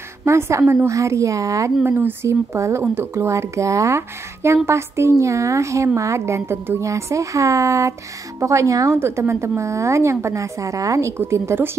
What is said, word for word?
Masak menu harian, menu simple untuk keluarga yang pastinya hemat dan tentunya sehat. Pokoknya untuk teman-teman yang penasaran, ikutin terus